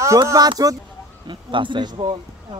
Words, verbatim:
شد بعد شد بس